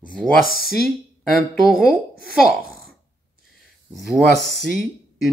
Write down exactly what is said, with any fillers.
Voici un taureau fort. Voici